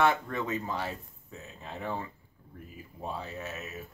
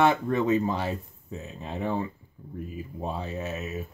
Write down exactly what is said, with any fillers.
not really my thing. I don't read Y A